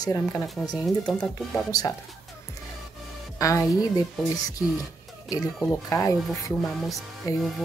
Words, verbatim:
cerâmica na cozinha ainda, então tá tudo bagunçado. Aí depois que ele colocar, eu vou filmar, eu vou